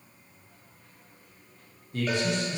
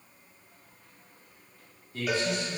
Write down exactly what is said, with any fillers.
Yes,